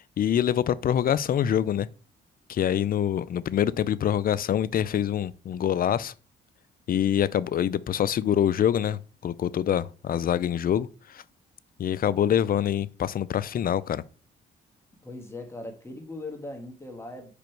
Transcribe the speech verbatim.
e levou pra prorrogação o jogo, né? Que aí no, no primeiro tempo de prorrogação o Inter fez um, um golaço e acabou, e depois só segurou o jogo, né? Colocou toda a zaga em jogo e acabou levando aí, passando pra final, cara. Pois é, cara, aquele goleiro da Inter lá é